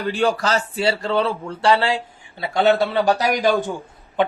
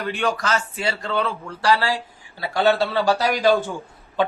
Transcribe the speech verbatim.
Video ખાસ share કરવાનું ભૂલતા નહીં અને કલર તમને બતાવી દઉં છું।